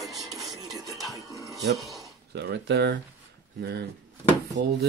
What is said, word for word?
defeated the Titans. Yep. So right there, and then we'll fold it.